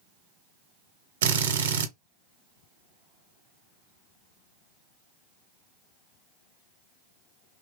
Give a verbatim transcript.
(no speech)